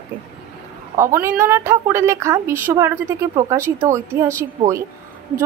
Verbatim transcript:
অবনীন্দ্রনাথ ঠাকুরের লেখা বিশ্বভারতী থেকে প্রকাশিত ঐতিহাসিক বই